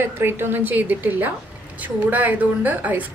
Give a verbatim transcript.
Decorate ഒന്നും ചെയ്തിട്ടില്ല. ചൂടായതുകൊണ്ട് ice